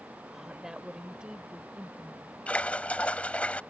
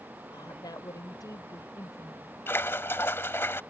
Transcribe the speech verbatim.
but that would indeed be infinite.